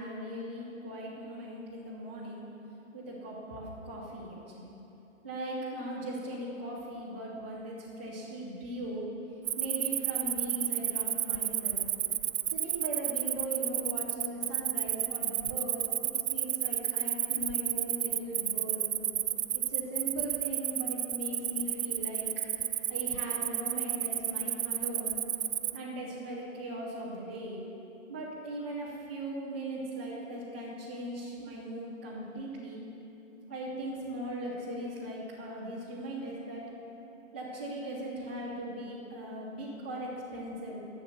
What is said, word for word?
a really quiet moment in the morning with a cup of coffee actually. Like not just any coffee, but one that's freshly brewed, maybe from beans I ground myself. Sitting by the window, you know, watching the sunrise or the birds, it feels like I am in my own little world. It's a simple thing, but it makes me feel like I have a moment that's mine alone, untouched by the chaos of the day. But even a few minutes like that can change my mood completely. I think small luxuries like uh, these remind us that luxury doesn't have to be uh, big or expensive.